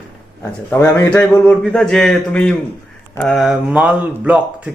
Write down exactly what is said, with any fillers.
আচ্ছা, তবে আমি এটাই বলবো অর্পিতা যে তুমি মাল ব্লক থেকে